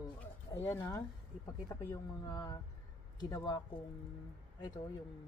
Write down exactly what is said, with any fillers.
Ayan ha, ipakita ko yung mga ginawa kong, ito yung